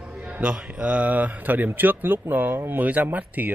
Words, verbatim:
Rồi, uh, thời điểm trước lúc nó mới ra mắt thì